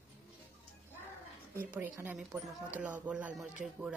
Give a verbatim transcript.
এরপর এখানে আমি পরিমাপ মতো লবণ, লাল মরিচের গুঁড়া,